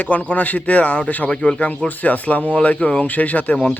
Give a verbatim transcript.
কনকনা শীতের আনোটে সবাইকে ওয়েলকাম করছি, আসসালামু আলাইকুম। এবং সেই সাথে মন